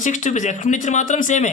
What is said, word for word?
Six చూపిస్తుంది, X నిచ్చిన మాత్రం సేమే.